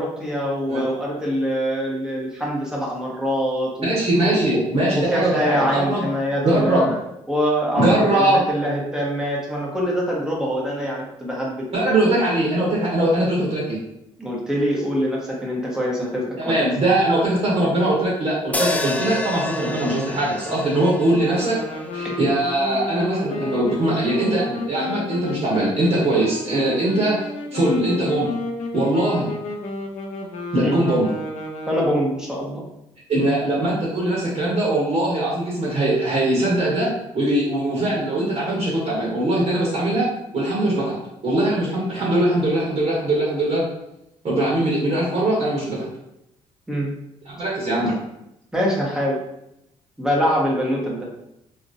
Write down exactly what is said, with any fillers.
الرقية و- وأرض ال- ال- الحمد سبع مرات و- ماشي ماشي و- ماشي، ده كلام محترم. وشفاعا جرب فيما يدعو جرب وأعوذ بكلمات جرب. الله التامات. وأنا كل ده تجربة، هو ده أنا يعني كنت بهبد. جرب اللي قلت لك عليه. انا قلت لك انا انا دلوقتي قلت لك ايه؟ قلت لي قول لنفسك إن أنت كويس وهتبقى تمام. كويس. ده انا قلت لك استغفر ربنا، قلت لك لا، قلت لك قلت لك طبعا استغفر ربنا مش قصدي حاجه، بس قصدي ان هو تقول لنفسك يا، انا مثلا لما بتكون يعني انت يا احمد انت مش تعبان، انت كويس، آه، انت فل، انت بوم، والله لا تكون بوم. أنا بوم إن شاء الله. ان لما انت تقول لنفسك الكلام ده والله العظيم جسمك هي... هيصدق ده، وبي... وفعلا لو انت تعبان مش هيكون تعبان. والله ده انا بستعملها والحمد لله مش بتعب. والله انا مش الحمد, الحمد لله الحمد لله الحمد لله الحمد لله الحمد لله رب العالمين مليون الف مره انا مش بتعب. مم. يا عم ركز يا عم. ماشي هحاول بلعب البنوتة ده.